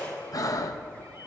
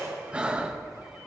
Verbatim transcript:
(no speech)